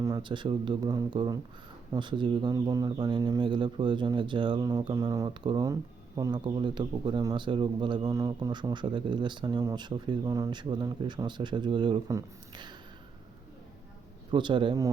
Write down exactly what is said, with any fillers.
মাছ চাষের উদ্যোগ গ্রহণ করুন। মৎস্যজীবীগণ বন্যার পানি নেমে গেলে প্রয়োজনে জাল নৌকা মেরামত করুন। বন্যা কবলিত পুকুরে মাছের রোগবালাই বা অন্য কোনো সমস্যা দেখা দিলে স্থানীয় মৎস্য অফিস বা অন্যান্য সেবাদানকারী সংস্থার সাথে যোগাযোগ রাখুন। প্রচারে